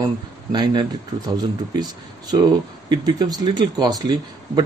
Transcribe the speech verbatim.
around nine hundred to one thousand rupees. So it becomes little costly, but